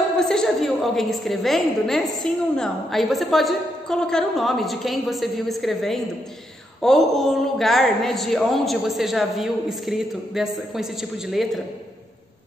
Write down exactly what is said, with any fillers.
Você já viu alguém escrevendo, né? Sim ou não? Aí você pode colocar o nome de quem você viu escrevendo, ou o lugar, né, de onde você já viu escrito dessa, com esse tipo de letra.